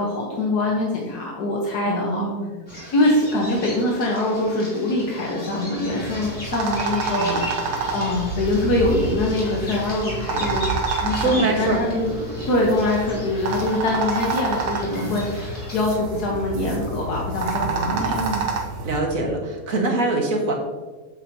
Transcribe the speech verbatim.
好通过安全检查，我猜的啊。因为感觉北京的涮羊肉都是独立开的，像那个原生像那个，呃，北京特别有名的那个涮羊肉的牌子，东来顺儿。对，东来顺，对对，它都是单独开店的，就可能会要求不像那么严格吧，不像涮羊肉那样。了解了，可能还有一些环